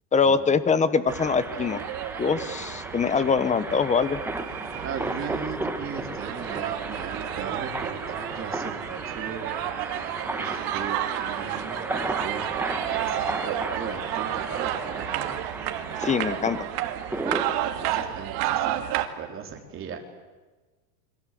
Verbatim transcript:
Pero estoy esperando que pasen los esquimos. ¿Vos tenés algo en antojo o algo? Ah, yo me imagino que podía ser como la carne, que sí, sí, sí, me encanta. La saqué ya.